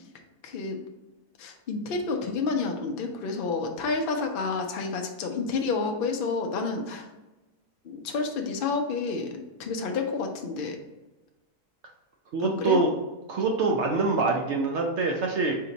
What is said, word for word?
그 인테리어 되게 많이 하던데? 그래서 타일 사사가 자기가 직접 인테리어 하고 해서 나는 철수 네 사업이 되게 잘 될 것 같은데 안 그래? 그것도 그것도 맞는 말이기는 한데 사실